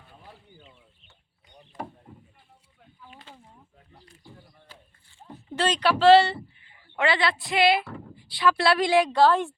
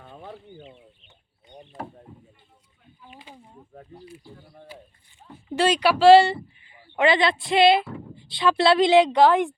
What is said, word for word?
আমার কি দুই কাপল ওরা যাচ্ছে শাপলা বিলে গাইস